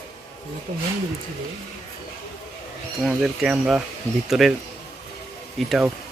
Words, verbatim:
তোমাদেরকে আমরা ভিতরের এটাও